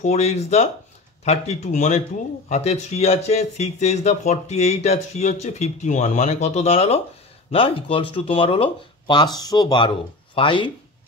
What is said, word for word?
four eight দা thirty two মানে two হাতে three আছে, সিক্স এইট দা ফর্টি এইট আর three হচ্ছে ফিফটি ওয়ান, মানে কত দাঁড়ালো না ইকুয়ালস টু তোমার হলো পাঁচশো বারো, ফাইভ